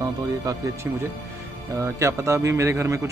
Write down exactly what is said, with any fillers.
तो ये काफ़ी अच्छी मुझे आ, क्या पता अभी मेरे घर में कुछ